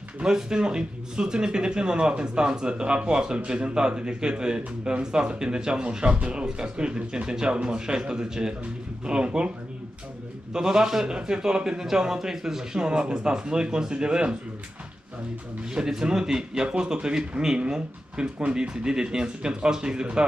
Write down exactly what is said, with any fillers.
Noi susținem, susținem pe deplin în altă instanță rapoartele prezentate de către instanța penitenciară numărul șapte Rusca, Cârș de penitenciară numărul șaisprezece Pruncul. Totodată, referitor la penitenciarul numărul treisprezece și nu în altă instanță, noi considerăm că deținutii i-a fost oferit minimum pentru condiții de detenție pentru a-și executa